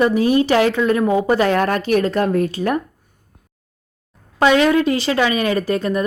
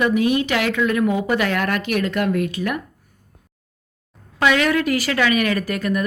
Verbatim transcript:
നീറ്റായിട്ടുള്ളൊരു mop തയ്യാറാക്കി എടുക്കാം വീട്ടിൽ. പഴയൊരു ടീഷർട്ടാണ് ഞാൻ എടുത്തേക്കുന്നത്.